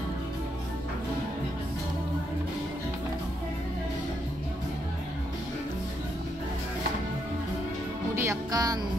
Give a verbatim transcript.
우리 약간